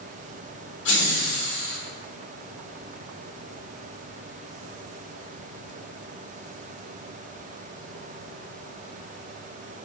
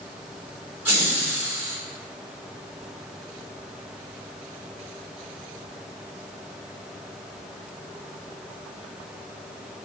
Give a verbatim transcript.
(no speech)